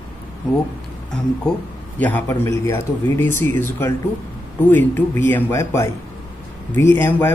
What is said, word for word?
वो हमको यहाँ पर मिल गया। तो we D C is equal to two into V M Y pi, V M Y